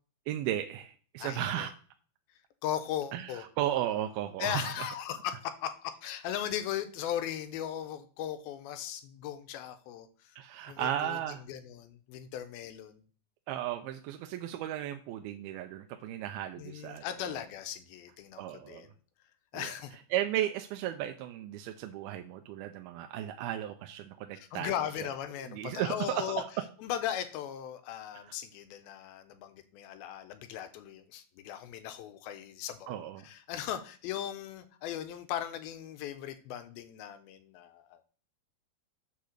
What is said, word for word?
Hindi, isa pa. Ay hindi. Coco. Oo, Coco. Kaya alam mo di ko sorry hindi ako Coco mas Gongcha ako, yung may pudding Ah. ganon, winter melon. Oo, mas gusto kasi gusto ko lang yung pudding nila dun kapag hinahalo dun Hmm, sa ah, ano. talaga? Sige tingnan ko Oo, din. yun. Eh, may espesyal ba itong dessert sa buhay mo tulad ng mga ala-ala, okasyon na Ah, konektado grabe sa naman meron pa ta pagdiriwang? oo, kumbaga ito, um, sige dahil na nabanggit mo yung ala-ala bigla tuloy yung bigla akong may nahukay sa baon. Oo. Ano yung ayun yung parang naging favorite bonding namin na